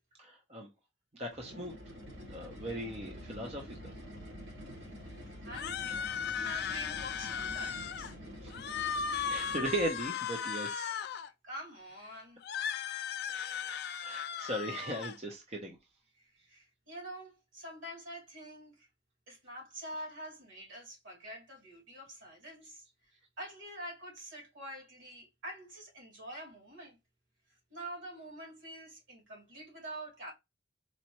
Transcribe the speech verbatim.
Um, that was smooth, uh, very philosophical. Really, but yes. Come on. Sorry, I was just kidding. You know, sometimes I think Snapchat has made us forget the beauty of silence. Earlier, I could sit quietly and just enjoy a moment. Now, the moment feels incomplete without cap.